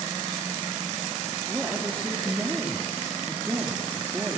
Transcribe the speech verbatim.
You're able to delay the dead boy.